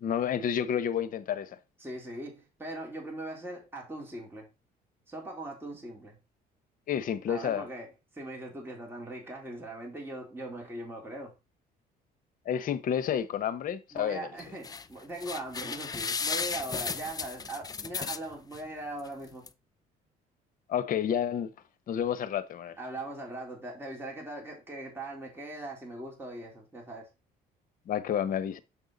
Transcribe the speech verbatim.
No, entonces yo creo que yo voy a intentar esa. Sí, sí, pero yo primero voy a hacer atún simple. Sopa con atún simple. Es simple A ver, esa. porque si me dices tú que está tan rica, sinceramente yo, yo no es que yo me lo creo. Es simple esa y con hambre, Voy sabe a... delicioso. Tengo hambre, eso sí. Voy a ir ahora, ya sabes. Ah, mira, hablamos, voy a ir ahora mismo. Ok, ya nos vemos al rato, Manuel. Hablamos al rato, te, te avisaré qué tal, qué, qué tal me queda, si me gusta y eso, ya sabes. Va que va, me avisa.